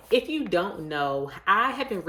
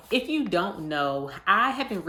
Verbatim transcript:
If you don't know, I have been